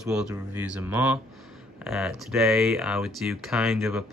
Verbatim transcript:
world of reviews and more. Uh, today I would do kind of a